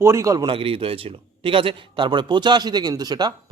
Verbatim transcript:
পরিকল্পনা গৃহীত হয়েছিল। ঠিক আছে, তারপরে পঁচাশিতে কিন্তু সেটা